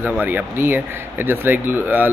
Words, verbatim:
हमारी अपनी है, जस्ट लाइक